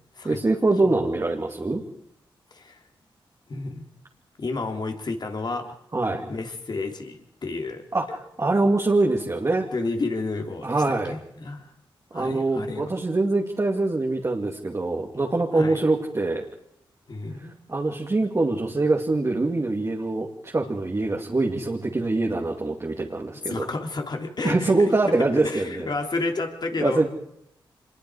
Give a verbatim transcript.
エスエフ はどんなの見られます？今思いついたのは、はい、メッセージっていう。あ、あれ面白いですよね。ドゥニ・ヴィルヌーヴォでしたっけ？はい。あの、はい、私全然期待せずに見たんですけど、なかなか面白くて、はい、うん、あの主人公の女性が住んでる海の家の近くの家がすごい理想的な家だなと思って見てたんですけど、そこかそこかって感じですけどね。忘れちゃったけど。